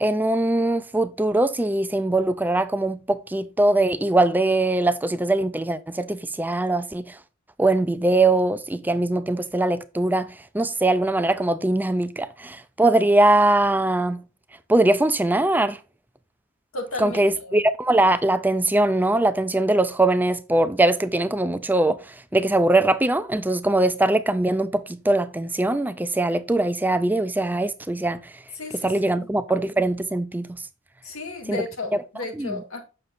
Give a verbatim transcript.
en un futuro, si se involucrara como un poquito de igual de las cositas de la inteligencia artificial o así, o en videos y que al mismo tiempo esté la lectura, no sé, alguna manera como dinámica, podría, podría funcionar. Con que Totalmente. estuviera como la, la atención, ¿no? La atención de los jóvenes por, ya ves que tienen como mucho de que se aburre rápido, entonces como de estarle cambiando un poquito la atención a que sea lectura y sea video y sea esto y sea Sí, que sí, estarle sí. llegando como por diferentes sentidos. Sí, de Siento que hecho, sería de padre. hecho, a-